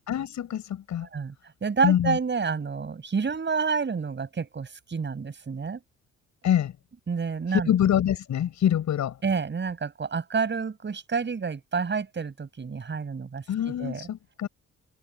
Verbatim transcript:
ああ、そっかそっか。うん。で、大体うん。ね、あの、昼間入るのが結構好きなんですね。ええ。で、なん昼風呂ですね、昼風呂。ええ、で、なんかこう明るく光がいっぱい入ってる時に入るのが好きああ、で。そっか。